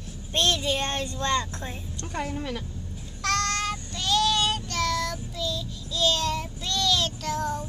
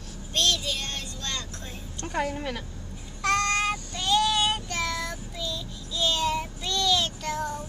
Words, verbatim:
Videos well quick. Okay, in a minute.